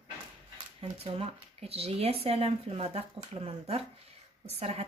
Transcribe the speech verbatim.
هانتوما كتجي يا سلام في المذاق وفي المنظر. والصراحه